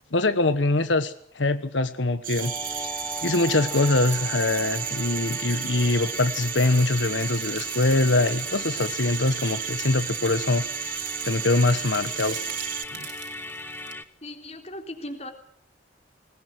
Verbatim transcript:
No sé, como que en esas épocas como que hice muchas cosas eh, y, y- y participé en muchos eventos de la escuela y cosas así, entonces como que siento que por eso se me quedó más marcado. Sí, yo creo que quinto